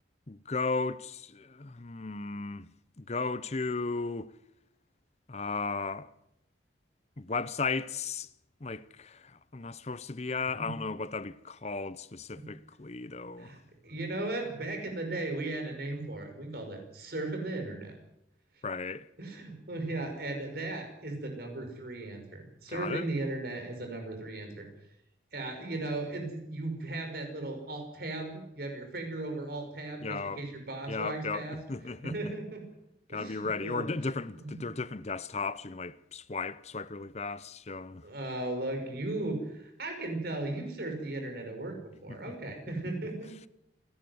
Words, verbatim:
Go to, hmm, go to uh, websites like I'm not supposed to be at. I don't know what that'd be called specifically though. You know what? Back in the day, we had a name for it. We called it surfing the internet. Right. Well, yeah, and that is the number three answer. Got Surfing it. the internet is the number three answer. Uh, you know, it's you have that little alt tab. You have your finger over alt tab just in Yep. case your boss Yep. walks past. Yep. Gotta be ready. Or d different. There are different desktops. You can like swipe, swipe really fast. So. Oh, look, you, I can tell you've surfed the internet at work before. Okay.